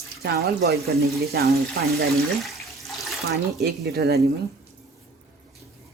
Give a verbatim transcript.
चावल बॉईल करने के लिए चावल पानी डालेंगे। पानी एक लीटर डाली मैं।